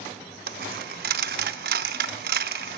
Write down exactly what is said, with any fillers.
(no speech)